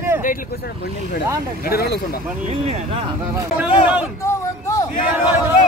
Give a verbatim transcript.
గేట్లు కూర్చోండి బండి నిలబెడ నడి రోడ్లో కూర్చోండి